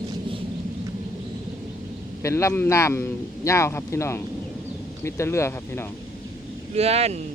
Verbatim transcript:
เป็นลำน้ำยาวครับพี่น้องมีแต่เรือครับพี่น้องเรือ